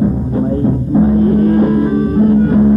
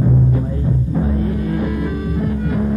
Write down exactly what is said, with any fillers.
(no speech)